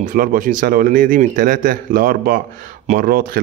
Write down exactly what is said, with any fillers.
في الأربع وعشرين ساعة الأولانية دي من ثلاثة لأربع مرات خلال